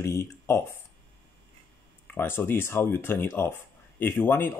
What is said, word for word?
off. Alright, so this is how you turn it off. If you want it